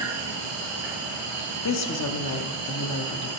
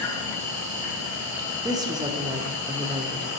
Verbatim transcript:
This was at the end of the nineteen